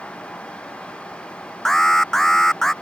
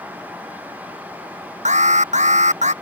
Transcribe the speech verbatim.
(no speech)